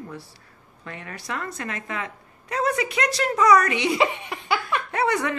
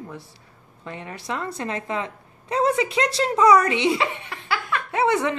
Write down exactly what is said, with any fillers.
was playing our songs, and I thought, that was a kitchen party. That was a